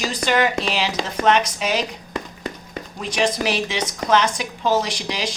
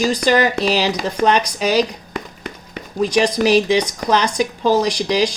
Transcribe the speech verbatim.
juicer and the flax egg. We just made this classic Polish dish